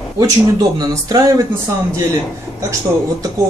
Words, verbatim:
Очень удобно настраивать на самом деле. Так что вот такого